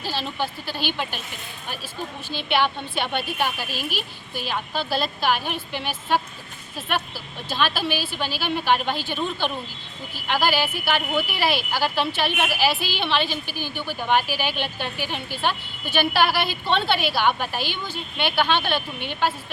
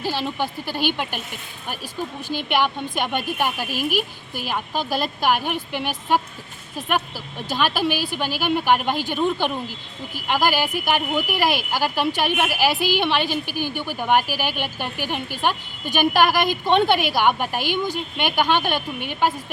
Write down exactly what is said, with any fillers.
लेकिन अनुपस्थित रही पटल पे और इसको पूछने पे आप हमसे अभद्रता करेंगी तो ये आपका गलत कार्य है और इस पर मैं सख्त से सख्त और जहाँ तक मेरे से बनेगा मैं कार्यवाही ज़रूर करूँगी। क्योंकि अगर ऐसे कार्य होते रहे, अगर कर्मचारी वर्ग ऐसे ही हमारे जनप्रतिनिधियों को दबाते रहे, गलत करते रहे उनके साथ, तो जनता का हित कौन करेगा? आप बताइए मुझे, मैं कहाँ गलत हूँ? मेरे पास इस